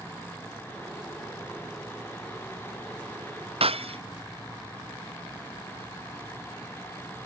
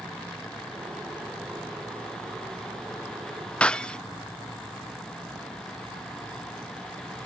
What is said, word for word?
(no speech)